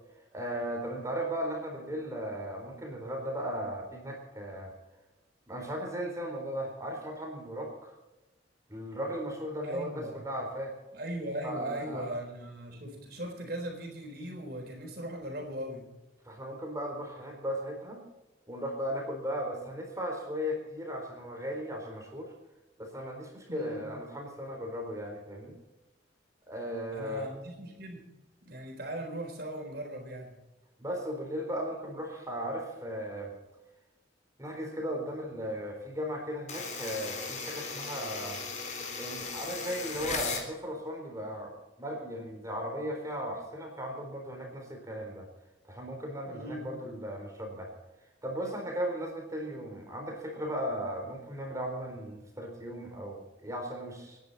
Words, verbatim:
آه طب انت عارف بقى اللي احنا بالليل آه ممكن نتغدى بقى في هناك آه انا مش عارف ازاي نسينا الموضوع ده. عارف مطعم بوراك، الراجل المشهور ده اللي هو الناس كلها ايوه عارفاه. ايوه ايوه ايوه، آه انا شفت شفت كذا فيديو ليه وكان نفسي اروح اجربه قوي. فاحنا ممكن بقى نروح هناك بقى ساعتها، ونروح بقى ناكل بقى، بس هندفع شوية كتير عشان هو غالي عشان مشهور. بس انا ما عنديش مشكلة، انا متحمس ان انا اجربه يعني، فاهمني؟ انا ما آه عنديش مشكله، يعني تعال نروح سوا ونجرب يعني. بس وبالليل بقى ممكن نروح، عارف آه نحجز كده قدام ال في جامع كده هناك، آه في حاجة اسمها يعني، عارف زي اللي هو الأقصر وأسوان بيبقى مل- يعني زي عربية فيها أحصنة، في عندهم برضه هناك نفس الكلام ده. فاحنا ممكن نعمل هناك برضه مم. النشاط ده. طب بص احنا كده بالنسبة لتاني يوم، عندك فكرة بقى ممكن نعمل إيه عموما في تالت يوم أو إيه؟ عشان مش